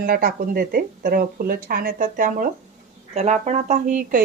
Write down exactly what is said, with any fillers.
टाकून देते तर फुलं छान येतात, त्यामुळं त्याला आपण आता ही